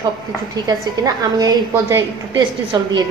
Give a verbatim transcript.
সবকিছু ঠিক আছে কিনা আমি এই পর্যায়ে একটু টেস্টি সল্ট দিয়ে